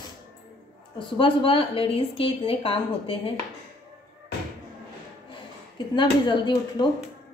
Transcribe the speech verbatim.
तो सुबह सुबह लेडीज़ के इतने काम होते हैं, कितना भी जल्दी उठ लो